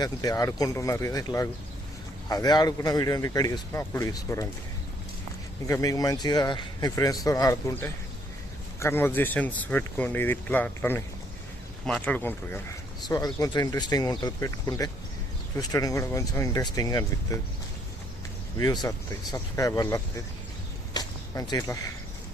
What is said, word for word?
అంతే ఆడుకుంటున్నారు కదా ఇలాగ, అదే ఆడుకున్న వీడియోని రికార్డ్ చేసుకుని అప్పుడు తీసుకోరండి. ఇంకా మీకు మంచిగా మీ ఫ్రెండ్స్తో ఆడుతుంటే కన్వర్జేషన్స్ పెట్టుకోండి, ఇది ఇట్లా అట్లని మాట్లాడుకుంటారు కదా, సో అది కొంచెం ఇంట్రెస్టింగ్ ఉంటుంది. పెట్టుకుంటే చూడడానికి కూడా కొంచెం ఇంట్రెస్టింగ్ అనిపిస్తుంది, వ్యూస్ వస్తాయి, సబ్స్క్రైబర్లు వస్తాయి, మంచి ఇట్లా